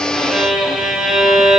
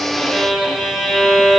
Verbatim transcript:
(no speech)